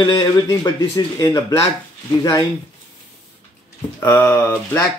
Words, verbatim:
everything, but this is in a black design, uh, black